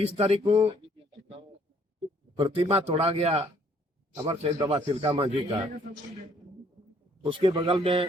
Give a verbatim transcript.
तीस तारीख को प्रतिमा तोड़ा गया अमर शहीद बाबा तिलका मांझी का। उसके बगल में